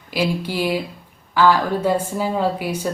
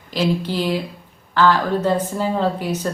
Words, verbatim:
എനിക്ക് ആ ഒരു ദർശനങ്ങളൊക്കെ ഈശോ